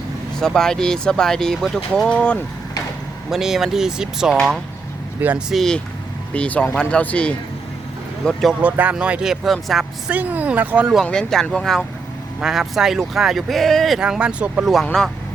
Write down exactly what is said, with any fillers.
สบายดีสบายดีเพื่อนทุกคนมื้อนี้วันที่สิบสองเดือนสี่ปีสองพันยี่สิบสี่รถจกรถด้ามน้อยเทพเพิ่มทรัพย์ซิ่งนครหลวงเวียงจันทน์พวกเรามาหับไส้ลูกค้าอยู่เพ่ทางบ้านโซปหลวงเนาะ